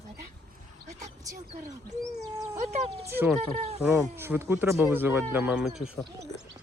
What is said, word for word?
Отак пчілка робить. Отак пчілка робить. Ром, швидку треба визивати для мами чи що?